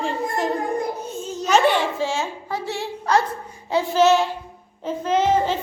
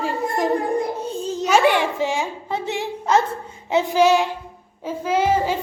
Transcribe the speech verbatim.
Hadi Efe. Hadi at. Efe. Efe. Efe.